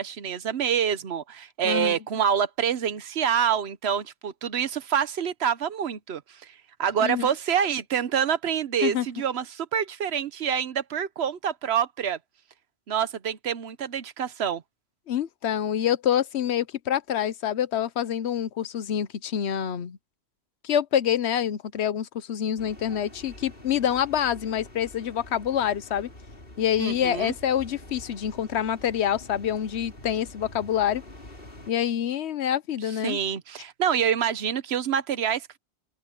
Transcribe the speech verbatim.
chinesa mesmo, é, uhum. com aula presencial, então, tipo, tudo isso facilitava muito. Agora, uhum. você aí, tentando aprender esse idioma super diferente e ainda por conta própria, nossa, tem que ter muita dedicação. Então, e eu tô assim meio que pra trás, sabe? Eu tava fazendo um cursozinho que tinha... que eu peguei, né? Eu encontrei alguns cursozinhos na internet que me dão a base, mas precisa de vocabulário, sabe? E aí, uhum. é, esse é o difícil de encontrar material, sabe? Onde tem esse vocabulário. E aí, é a vida, né? Sim. Não, e eu imagino que os materiais que